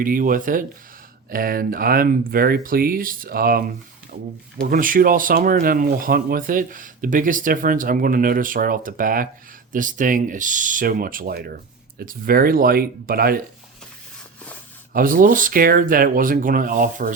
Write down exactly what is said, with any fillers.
with it, and I'm very pleased. Um, we're going to shoot all summer, and then we'll hunt with it. The biggest difference I'm going to notice right off the bat, this thing is so much lighter. It's very light, but I I was a little scared that it wasn't going to offer